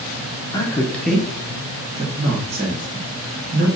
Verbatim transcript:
I could take, but nonsense. No